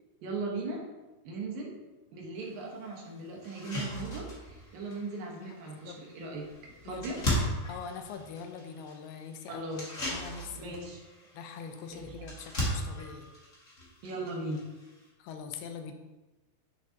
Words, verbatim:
يلا بينا ننزل بالليل بقى طبعا عشان دلوقتي هيجي لنا الخروجه. يلا ننزل اعزمك على الكشري، ايه رايك؟ فاضيه؟ اه انا فاضيه، يلا بينا والله انا نفسي انا خلاص ماشي رايحه للكشري كده بشكل مش طبيعي. يلا بينا. خلاص يلا بينا.